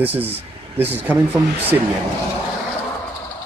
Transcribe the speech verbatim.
This is this is coming from Obsidian.